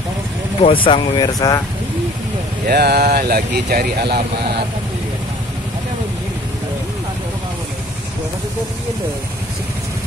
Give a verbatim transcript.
kosong pemirsa. Ya, lagi cari alamat.